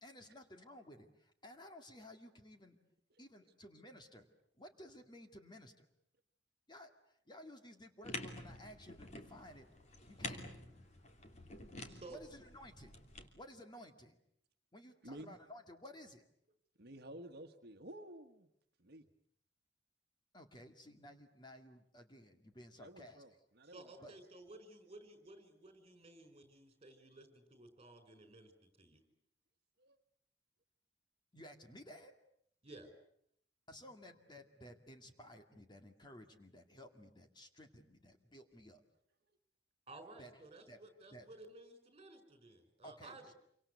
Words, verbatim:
And there's nothing wrong with it. And I don't see how you can even, even to minister. What does it mean to minister? Y'all, y'all use these deep words, but when I ask you to define it, you can't. So, what is an anointing? What is anointing? When you talk me, about anointing, what is it? Me, Holy Ghost feel. Ooh, me. Okay, see now you now you again you're being sarcastic. So okay, so what do you what do you what do you what do you mean when you say you listen to a song and it ministered to you? You asking me that? Yeah. A song that that that inspired me, that encouraged me, that helped me, that strengthened me, that built me up. All right, that, so that's, that, what, that's that, what it means to minister then. Okay.